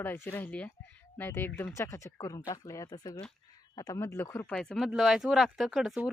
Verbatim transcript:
पडायची राहिली आहे, नाही तर एकदम चकाचक करून टाकलंय आता सगळं. आता मधलं खुरपायचं, मधलं व्हायचं उरागतं, कडचं उर